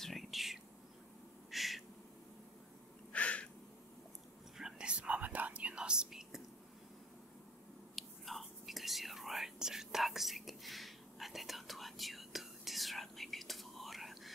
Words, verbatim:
range. From this moment on, you no speak. No, because your words are toxic, and I don't want you to disrupt my beautiful aura